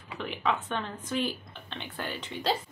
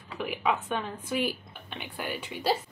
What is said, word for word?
really awesome and sweet. I'm excited to read this.